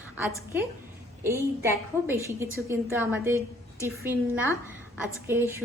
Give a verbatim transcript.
আজকে এই দেখো বেশি কিছু কিন্তু আমাদের টিফিন না, আজকে